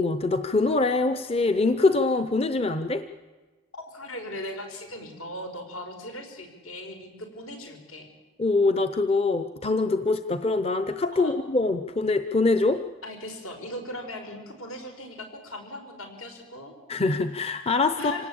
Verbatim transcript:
것 같아. 나 그 노래 혹시 링크 좀 보내주면 안 돼? 어, 그래, 그래. 내가 지금 이거 너 바로 들을 수 있게 링크 보내줄게. 오, 나 그거 당장 듣고 싶다. 그럼 나한테 카톡 어, 한번 보내, 보내줘? 알겠어. 이거 그러면 링크 보내줄 테니까 꼭 감상 한번 남겨주고. 알았어.